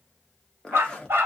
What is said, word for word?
(no speech)